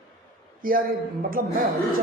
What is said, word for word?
कि यार मतलब मैं